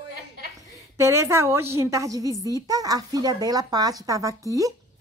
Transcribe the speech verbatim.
Tereza hoje, a gente tava de visita. A filha dela, a Paty, tava aqui.